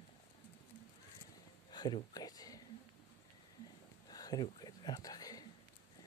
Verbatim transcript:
Хрюкает. Хрюкает. Вот так.